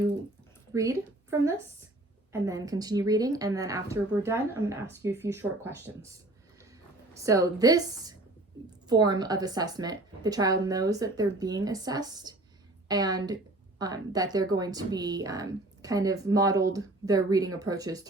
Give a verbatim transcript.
You read from this and then continue reading, and then after we're done, I'm going to ask you a few short questions. So this form of assessment, the child knows that they're being assessed and um, that they're going to be um, kind of modeled their reading approaches through